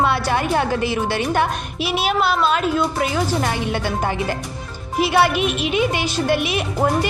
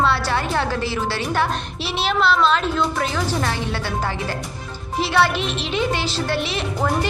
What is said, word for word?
ಜಾರಿಯಾಗದೇ ಇರುವುದರಿಂದ ಈ ನಿಯಮ ಮಾಡಿಯೂ ಪ್ರಯೋಜನ ಇಲ್ಲದಂತಾಗಿದೆ. ಹೀಗಾಗಿ ಇಡೀ ದೇಶದಲ್ಲಿ ಒಂದೇ